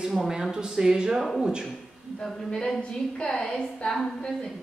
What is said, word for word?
esse momento seja útil. Então a primeira dica é estar no presente.